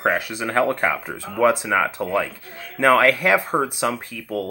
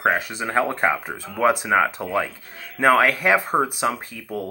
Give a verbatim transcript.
crashes in helicopters. What's not to like? Now, I have heard some people